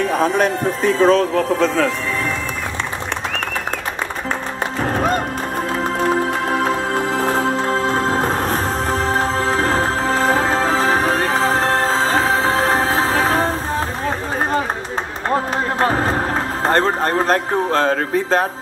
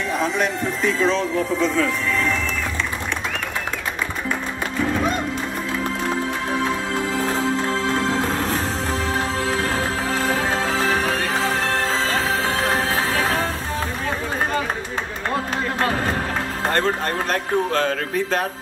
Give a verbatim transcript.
one hundred fifty crores worth of business. I would I would like to uh, repeat that.